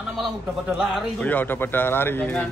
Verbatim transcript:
Anak malah udah pada lari tuh. Oh iya, udah pada lari. Dengan